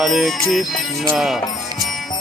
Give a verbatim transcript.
Hare Krishna.